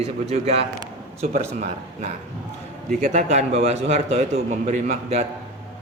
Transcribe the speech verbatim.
disebut juga Super Semar. Nah, dikatakan bahwa Soeharto itu memberi Magdat